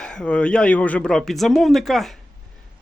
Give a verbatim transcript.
Я його вже брав під замовника.